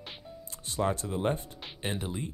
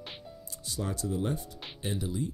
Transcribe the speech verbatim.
slide to the left and delete.